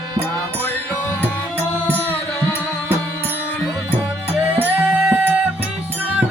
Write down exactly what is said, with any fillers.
(no speech)